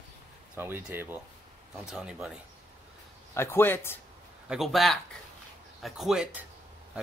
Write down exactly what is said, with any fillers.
It's my weed table. Don't tell anybody. I quit. I go back. I quit.